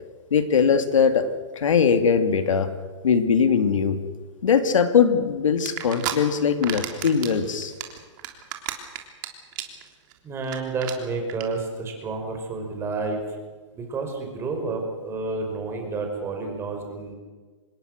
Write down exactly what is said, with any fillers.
They tell us that try again, beta. We'll believe in you. That support builds confidence like nothing else. And that make us the stronger for the life because we grow up uh, knowing that falling down in